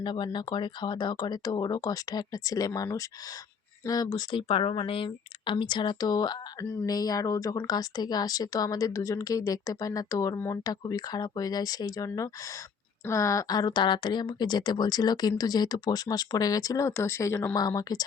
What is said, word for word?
রান্না বান্না করে খাওয়া দাওয়া করে, তো ওরও কষ্ট, একটা ছেলে মানুষ বুঝতেই পারো, মানে আমি ছাড়া তো নেই। আর ও যখন কাজ থেকে আসে তো আমাদের দুজনকেই দেখতে পায় না, তো ওর মনটা খুবই খারাপ হয়ে যায়। সেই জন্য আরও তাড়াতাড়ি আমাকে যেতে বলছিল, কিন্তু যেহেতু পৌষ মাস পড়ে গেছিলো তো সেই জন্য মা আমাকে